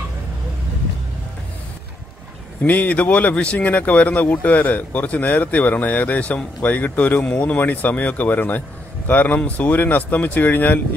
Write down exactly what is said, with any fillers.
ഇനി ഇതുപോലെ ഫിഷിങ്ങിനൊക്കെ വരുന്ന കൂട്ടുകാര് കുറച്ച് നേരത്തെ വരണേ. ഏകദേശം വൈകിട്ട് ഒരു മൂന്ന് മണി സമയമൊക്കെ വരണേ. കാരണം സൂര്യൻ അസ്തമിച്ചു കഴിഞ്ഞാൽ